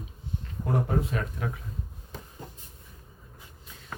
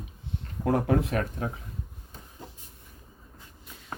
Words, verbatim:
ਹੁਣ ਆਪਾਂ ਇਹਨੂੰ ਸਾਈਡ 'ਤੇ ਰੱਖਣਾ।